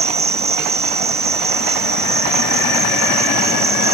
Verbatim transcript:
(no speech)